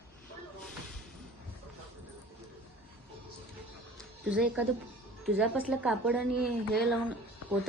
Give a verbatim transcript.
तुझं एखादं तुझ्यापासलं कापड आणि हे लावून